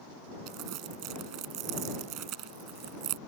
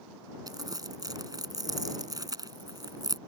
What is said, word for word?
(no speech)